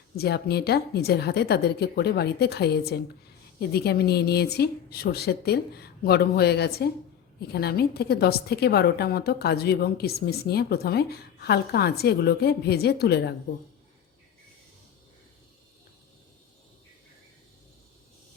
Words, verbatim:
যে আপনি এটা নিজের হাতে তাদেরকে করে বাড়িতে খাইয়েছেন। এদিকে আমি নিয়ে নিয়েছি সরষের তেল, গরম হয়ে গেছে। এখানে আমি থেকে দশ থেকে বারোটা মতো কাজু এবং কিশমিশ নিয়ে প্রথমে হালকা আঁচে এগুলোকে ভেজে তুলে রাখবো।